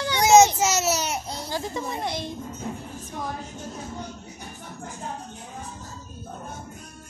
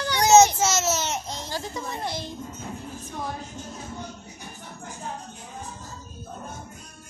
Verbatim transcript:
Oh, dito muna eh. Small.